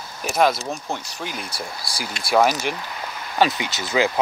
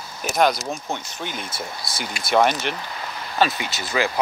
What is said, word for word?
It has a one point three litre C D T I engine and features rear